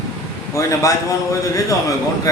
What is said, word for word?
કોઈને બાંધવાનું હોય તો કહેજો, અમે કોન્ટ્રાક્ટ